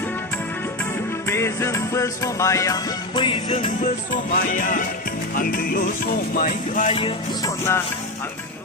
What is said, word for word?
बेजोंबो समाया बैजोंबो समाया आंजोंल' समायखायो सना।